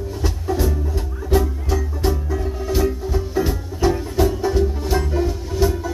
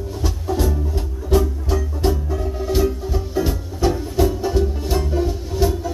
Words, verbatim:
(no speech)